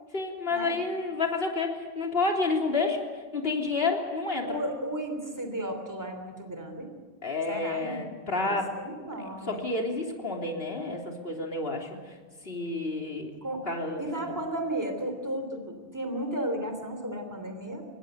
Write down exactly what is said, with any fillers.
Sim, mas aí vai fazer o quê? Não pode, eles não deixam, não tem dinheiro, não entra. O, o índice de óbito lá é muito grande. É, Será? pra... Só que eles escondem, né? Essas coisas, né? Eu acho. Se o carro... E na pandemia, tu, tu, tu tinha muita ligação sobre a pandemia?